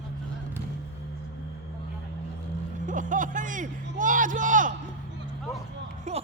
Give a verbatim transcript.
어이! 와, 좋아!